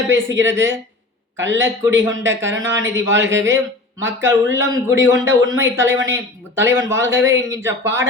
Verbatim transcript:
பேசுகிறது. கள்ளக்குடி கொண்ட கருணாநிதி வாழ்கவே, மக்கள் உள்ளம் குடி கொண்ட உண்மை தலைவனே தலைவன் வாழ்கவே என்கின்ற பாடல்